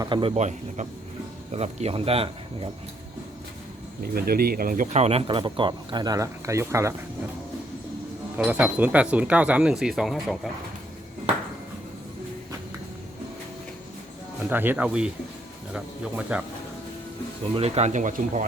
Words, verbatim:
กันบ่อยๆนะครับสำหรับเกียร์ Honda นะครับนี่เวนเจอรี่กำลังยกเข้านะกำลังประกอบใกล้ได้แล้วใกล้ยกเข้าแล้วนะครับโทรศัพท์ศูนย์ แปด ศูนย์ เก้า สาม หนึ่ง สี่ สอง ห้า สองครับ Honda เอช อาร์ วี นะครับยกมาจากศูนย์บริการจังหวัดชุมพร